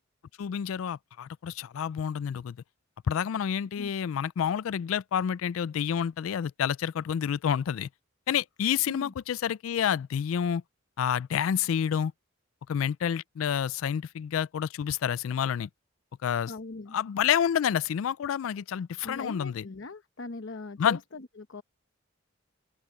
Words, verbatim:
చూపించారు. ఆ పాట కూడా చాలా బావుంటుందండి. ఒకది అప్పటిదాకా మనం ఏంటి హ్మ్. మనకు మామూలుగా రెగ్యులర్ ఫార్మాట్ ఏంటి ఓ దెయ్యం ఉంటది. అది తెల్ల చీర కట్టుకొని తిరుగుతూ ఉంటది. కానీ ఈ హ్మ్. సినిమాకొచ్చేసరికి ఆ దెయ్యం, ఆ డాన్స్ ఎయడం, ఒక మెంటల్ ఆహ్, సైంటిఫిక్‌గా కూడా చూపిస్తారు ఆ సినిమాలోని. ఒక స్ అవును. ఆహ్, భలే ఉంటుందండి. ఆ సినిమా కూడా మనకి చాలా డిఫరెంట్‌గా ఉంటుంది. భయమేసిందా? తనిలా ఆ! చేస్తది కదా! కో